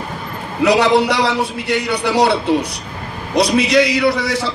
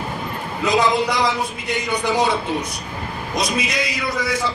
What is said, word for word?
Non abondaban os milleiros de mortos, os milleiros de desaparecidos,